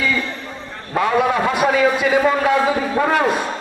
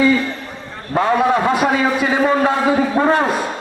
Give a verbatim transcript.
মাওলানা ভাসানী হচ্ছেন এমন রাজনৈতিক পুরুষ